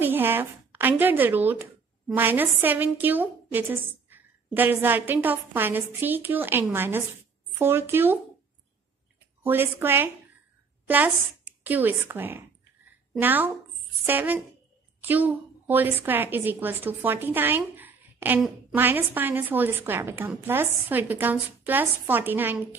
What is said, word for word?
we have under the root minus seven q, which is the resultant of minus three q and minus four q whole square plus q square. Now seven q whole square is equals to forty-nine, and minus minus whole square become plus, so it becomes plus forty-nine q.